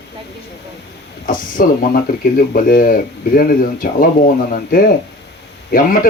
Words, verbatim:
అస్సలు మొన్న అక్కడికి వెళ్ళి భలే బిర్యానీ చాలా బాగుందని అంటే ఎమ్మటే